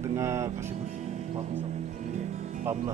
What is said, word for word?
Tengah kasih bersih Pablo.